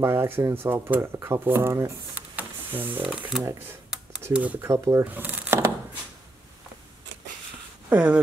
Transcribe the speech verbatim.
by accident, so I'll put a coupler on it and uh, connect the two with a coupler. And